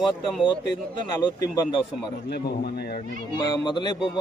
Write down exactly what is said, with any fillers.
ಮೂವತ್ತ ಮೂವತ್ತೈದರಿಂದ ನಲವತ್ತು ಟೀಮ್ ಬಂದಾವ ಸುಮಾರು. ಮೊದಲನೇ ಬಹುಮಾನ